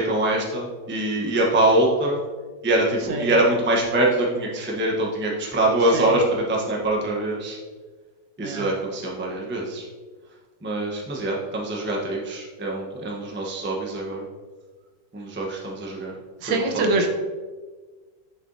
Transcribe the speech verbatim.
com esta e ia para a outra e era, tipo, e era muito mais perto, eu tinha que defender, então tinha que esperar duas Sim. horas para tentar sniper outra vez. Isso é. já aconteceu várias vezes. Mas, mas yeah, estamos a jogar tribos, é um, é um dos nossos hobbies agora. Um dos jogos que estamos a jogar. Sim, estes dois